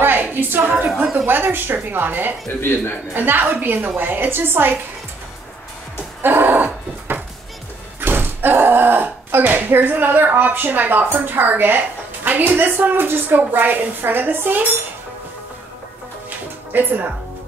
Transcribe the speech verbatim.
Right, you still have to put the weather stripping on it. It'd be a nightmare. And that would be in the way. It's just like, ugh. Ugh. Okay, here's another option I got from Target. I knew this one would just go right in front of the sink. It's a no.